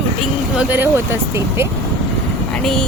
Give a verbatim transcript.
Shooting वगैरे होत असते इथे. आणि